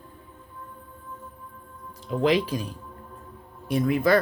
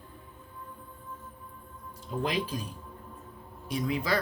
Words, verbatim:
awakening in reverse.